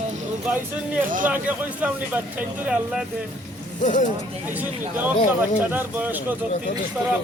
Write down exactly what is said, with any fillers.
একটু আগে কইছিলাম নি বাচ্চা আল্লাহ দে বাচ্চাটার বয়স কত তিরিশ